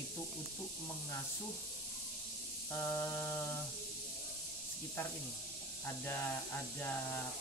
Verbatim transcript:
itu untuk mengasuh uh, sekitar ini. Ada ada